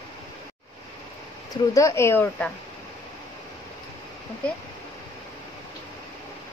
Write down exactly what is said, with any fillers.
through the aorta. Okay.